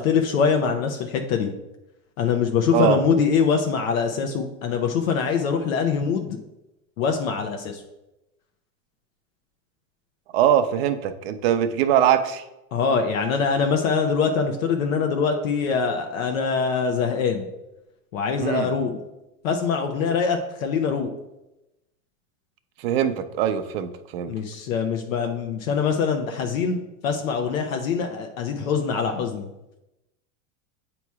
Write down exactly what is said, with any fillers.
اختلف شويه مع الناس في الحته دي. انا مش بشوف انا اه مودي ايه واسمع على اساسه، انا بشوف انا عايز اروح لانهي مود واسمع على اساسه. اه فهمتك، انت بتجيبها العكسي. اه يعني انا انا مثلا انا دلوقتي هنفترض ان انا دلوقتي آه، انا زهقان وعايز امم اروق، فاسمع اغنيه رايقه تخليني اروق. فهمتك، ايوه فهمتك فهمتك. مش مش ب... مش انا مثلا حزين فاسمع اغنيه حزينه ازيد حزن على حزن.